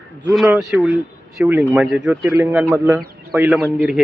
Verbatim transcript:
जुनं शिव शिवलिंग म्हणजे ज्योतिर्लिंगांमधलं पहिलं मंदिर हे